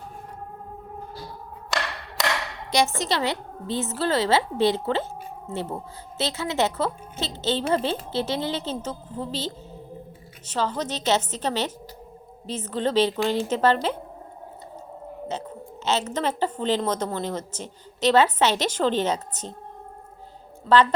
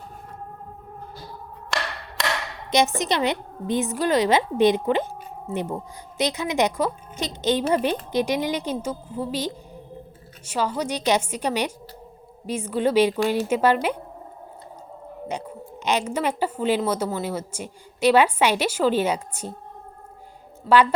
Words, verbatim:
ক্যাপসিকামের বীজগুলো এবার বের করে নেব। তো এখানে দেখো ঠিক এইভাবে কেটে নিলে কিন্তু খুবই সহজে ক্যাপসিকামের বীজগুলো বের করে নিতে পারবে। দেখো একদম একটা ফুলের মতো মনে হচ্ছে। তো এবার সাইডে সরিয়ে রাখছি। বাদ